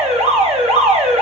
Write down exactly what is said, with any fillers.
(no speech)